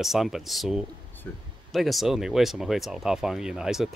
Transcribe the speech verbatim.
三本书。是那个时候你为什么会找他翻译呢？还是